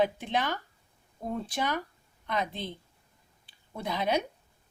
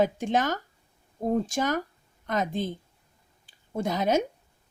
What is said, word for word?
पतला, ऊंचा आदि। उदाहरण